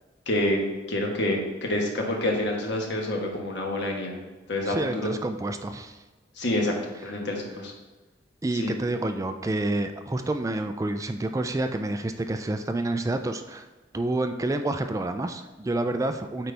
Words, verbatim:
que quiero que crezca porque al final tú sabes que eso se vuelve como una bola de nieve. Entonces a Sí, el interés futuro, compuesto. sí, exacto, era un interés compuesto. ¿Y qué te Sí, digo yo? Que justo me curi- sintió curiosidad que me dijiste que estudiaste también análisis de datos. ¿Tú en qué lenguaje programas? Yo la verdad,